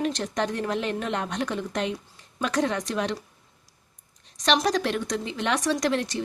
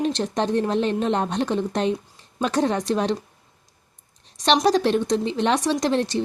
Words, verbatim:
చేస్తారు. దీనివల్ల ఎన్నో లాభాలు కలుగుతాయి. మకర రాశి వారు సంపద పెరుగుతుంది. విలాసవంతమైన జీవితం